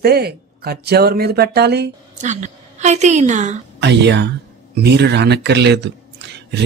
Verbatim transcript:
ఖర్చు ఎవరి మీద పెట్టాలి? అయితే అయ్యా మీరు రానక్కర్లేదు.